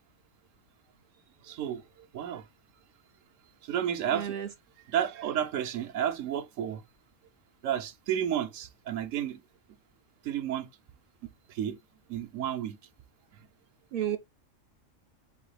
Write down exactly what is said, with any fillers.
So wow. So that means I have to Honest. that other person I have to work for that's three months and I get three month pay in one week. You